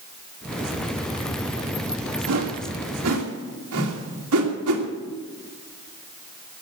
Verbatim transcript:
(no speech)